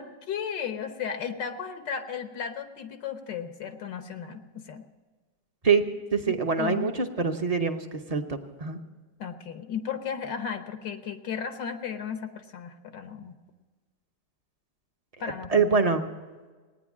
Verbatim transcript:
¿Qué? O sea, el taco es el, tra- el plato típico de ustedes, ¿cierto? Nacional. O sea, Sí, sí, sí. Bueno, hay y, muchos, pero sí diríamos que es el top. Ajá. ok. ¿Y por qué? Ajá, ¿y por qué? ¿Qué, qué razones te dieron esas personas para no, para no Eh, comer? bueno.